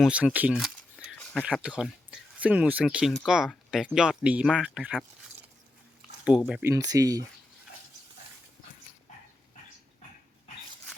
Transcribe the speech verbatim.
มูซังคิงนะครับทุกคนซึ่งมูซังคิงก็แตกยอดดีมากนะครับปลูกแบบอินทรีย์